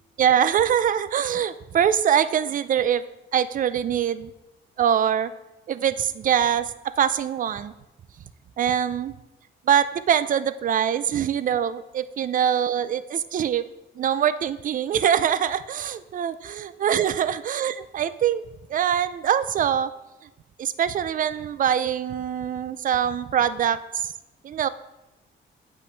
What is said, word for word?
Yeah. First, I consider if I truly need or if it's just a passing one. Um, but depends on the price. You know, if you know it is cheap, no more thinking. I think, and also, especially when buying some products, you know,